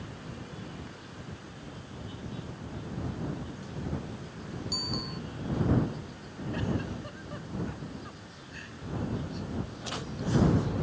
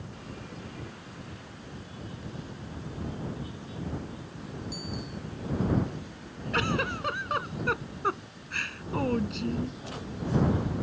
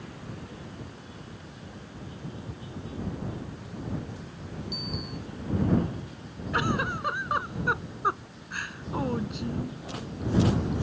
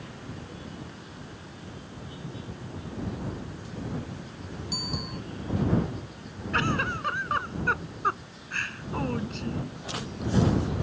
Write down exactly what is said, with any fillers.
Oh, gee.